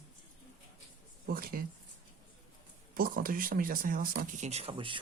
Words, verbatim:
Por quê? Por conta justamente dessa relação aqui que a gente acabou de